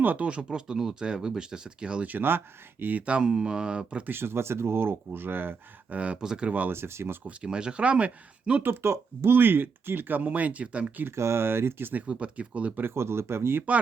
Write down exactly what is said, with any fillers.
Ну, а того, що просто, ну, це, вибачте, все-таки Галичина, і там е, практично з двадцять другого року вже е, позакривалися всі московські майже храми. Ну, тобто, були кілька моментів, там кілька рідкісних випадків, коли переходили певні єпархії.